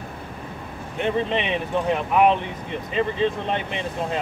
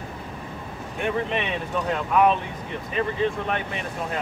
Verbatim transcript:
Every man is going to have all these gifts. Every Israelite man is going to have